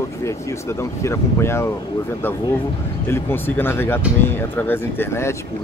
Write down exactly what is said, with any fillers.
que veio aqui, o cidadão que queira acompanhar o evento da Volvo, ele consiga navegar também através da internet, por